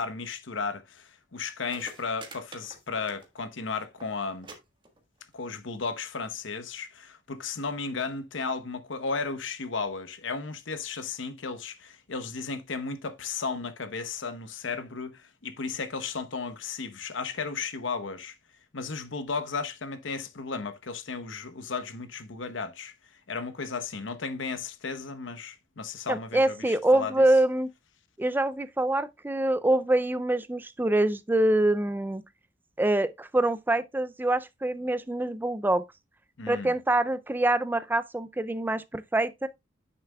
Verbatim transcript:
misturar os cães para, para, fazer, para continuar com, a, com os bulldogs franceses, porque se não me engano tem alguma coisa, ou era os chihuahuas, é uns desses assim que eles, eles dizem que têm muita pressão na cabeça, no cérebro, e por isso é que eles são tão agressivos. Acho que eram os chihuahuas, mas os bulldogs acho que também têm esse problema, porque eles têm os, os olhos muito esbugalhados. Era uma coisa assim, não tenho bem a certeza, mas não sei se alguma vez é, ouviste assim, falar houve, disso. Eu já ouvi falar que houve aí umas misturas de, uh, que foram feitas, eu acho que foi mesmo nos bulldogs, hum. para tentar criar uma raça um bocadinho mais perfeita,